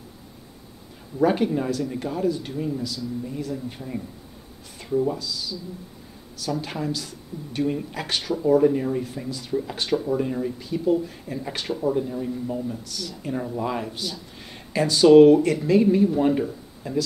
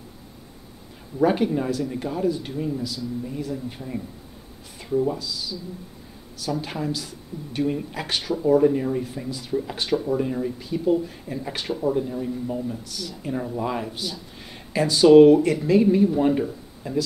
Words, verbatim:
Recognizing that God is doing this amazing thing through us. Mm-hmm. Sometimes doing extraordinary things through extraordinary people and extraordinary moments yeah. in our lives. Yeah. And so it made me wonder,